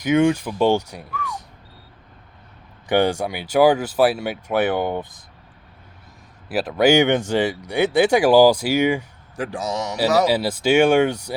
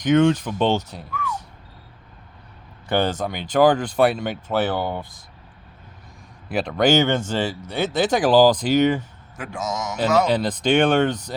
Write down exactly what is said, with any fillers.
huge for both teams. Because, I mean, Chargers fighting to make the playoffs. You got the Ravens. That, they, they take a loss here. The dog. And, and the Steelers